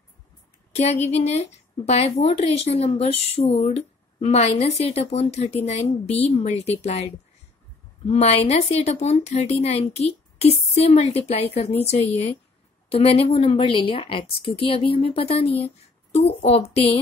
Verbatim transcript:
क्या गिवन है? By what rational number should minus eight upon thirty nine B multiplied. Minus eight upon thirty nine की किससे multiply करनी चाहिए? तो मैंने वो नंबर ले लिया एक्स, क्योंकि अभी हमें पता नहीं है। To obtain